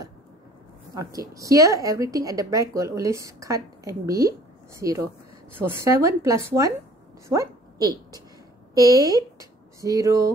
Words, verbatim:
Okay, here everything at the back will always cut and be zero. So seven plus one is what? eight. eight, zero,